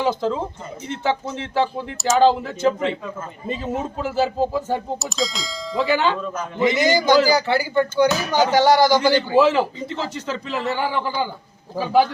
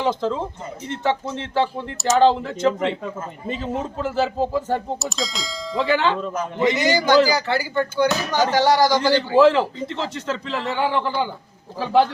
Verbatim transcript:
వస్తారు ఇది తక్కువ ఉంది ఇది తక్కువ ఉంది తేడా ఉంది చెప్పు మీకు మూడు పూటలు సరిపోకపోతే సరిపోకపోతే చెప్పు ఓకేనా కడిగి పెట్టుకొని పోయినాం ఇంటికి వచ్చిస్తారు పిల్లలు ఒకరు బాధ్యత